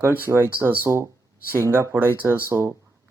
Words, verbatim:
कळ शिवायचं असो, शेंगा फोडायचं असो,